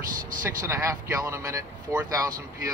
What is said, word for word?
six and a half gallon a minute, four thousand P